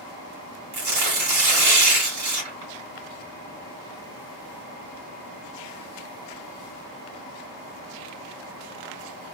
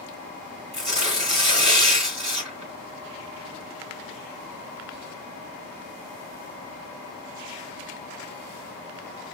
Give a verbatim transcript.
(no speech)